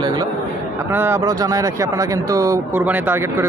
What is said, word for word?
এগুলো আপনারা আবারও জানাই রাখি, আপনারা কিন্তু কুরবানি টার্গেট করে